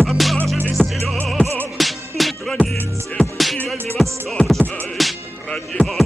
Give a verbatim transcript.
обнаженный стелем у границ земли дальневосточной. Ранний